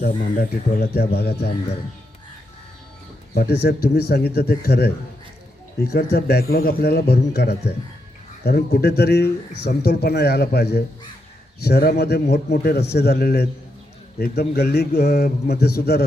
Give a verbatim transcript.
मांडा टिटवाला त्या भागाचा आमदार आहे. पाटील साहेब तुम्ही सांगितलं ते खरं आहे. इकडचा बॅकलॉग आपल्याला भरून काढायचा आहे, कारण कुठेतरी समतोलपणा यायला पाहिजे. शहरामध्ये मोठमोठे रस्ते झालेले आहेत, एकदम गल्ली मध्ये सुद्धा